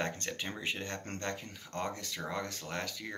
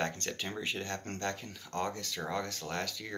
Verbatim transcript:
back in September. It should have happened back in August or August of last year.